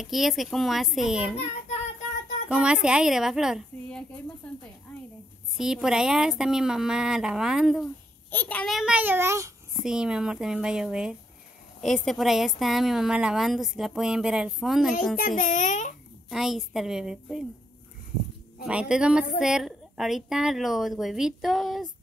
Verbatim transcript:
Aquí es que como hace, como hace aire, ¿va, Flor? Sí, aquí hay bastante aire. Sí, por allá está mi mamá lavando. Y también va a llover. Sí, mi amor, también va a llover. Este, por allá está mi mamá lavando, si la pueden ver al fondo. ¿Y entonces, ahí está el bebé? Ahí está el bebé, pues. Va, entonces vamos a hacer ahorita los huevitos